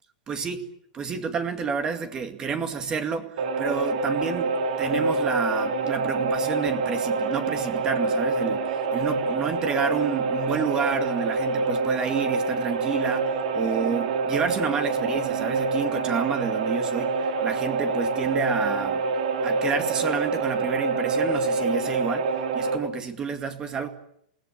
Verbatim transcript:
Pues sí, pues sí, totalmente. La verdad es de que queremos hacerlo, pero también tenemos la, la preocupación de preci- no precipitarnos, ¿sabes? El, el no, no entregar un, un buen lugar donde la gente pues pueda ir y estar tranquila o llevarse una mala experiencia, ¿sabes? Aquí en Cochabamba, de donde yo soy, la gente pues tiende a, a quedarse solamente con la primera impresión, no sé si allá sea igual, y es como que si tú les das pues algo